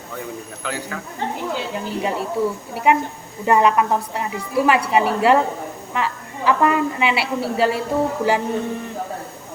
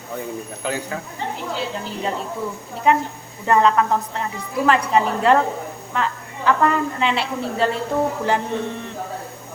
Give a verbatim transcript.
Oh, yang meninggal. Kalau yang sekarang? Yang meninggal itu, ini kan udah delapan tahun setengah di situ. Majikan meninggal, mak, apa nenekku meninggal itu bulan